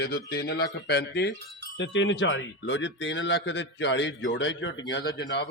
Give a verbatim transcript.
ਦੇ ਦੋ ਤਿੰਨ ਲੱਖ ਪੈਂਤੀ ਤੇ ਤਿੰਨ ਚਾਲੀ। ਲੋ ਜੀ ਤਿੰਨ ਲੱਖ ਤੇ ਚਾਲੀ ਜੋੜਾ ਝੋਟੀਆਂ ਦਾ ਜਨਾਬ